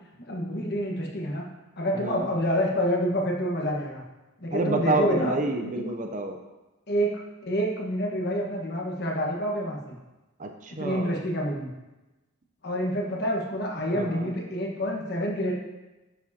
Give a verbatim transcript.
Movie इतनी interesting है ना। अगर तुम अब अब ज्यादा स्पॉइलर दूंगा फिर तुम्हें मजा नहीं आएगा, लेकिन अरे तुम बताओ देखोगे तुम ना, भाई, बिल्कुल बताओ। एक एक मिनट भी भाई अपना दिमाग उससे हटा नहीं पाओगे वहां से। अच्छा। इतनी इंटरेस्टिंग है मूवी। और इनफेक्ट पता है उसको ना हाँ हाँ। आई एम डी बी पे एट पॉइंट सेवन की रेट